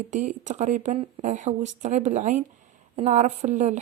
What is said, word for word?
يدي تقريبا حوست غير بالعين نعرف